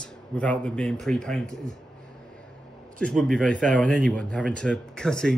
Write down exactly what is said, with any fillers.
without them being pre-painted. Just wouldn't be very fair on anyone having to cutting